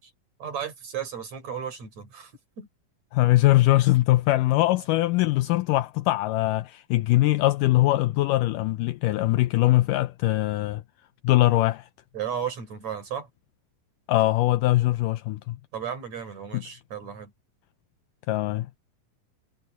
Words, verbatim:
اه ضعيف في السياسة، بس ممكن اقول واشنطن. جورج واشنطن فعلا. هو اصلا يا ابني اللي صورته محطوطه على الجنيه، قصدي اللي هو الدولار الأمري- الامريكي، اللي هو من فئه آه، دولار واحد. يا اه واشنطن فعلا صح. اه هو ده جورج واشنطن. طب يا عم جامد، هو ماشي، يلا حلو. تمام.